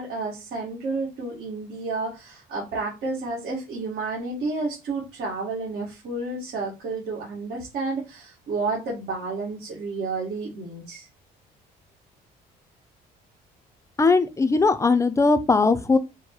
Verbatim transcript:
uh, central to India uh, practice as if humanity has to travel in a full circle to understand what the balance really means. And you know, another powerful